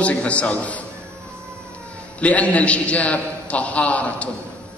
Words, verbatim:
herself. لأن الحجاب طهارة